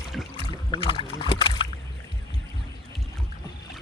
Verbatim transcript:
(no speech)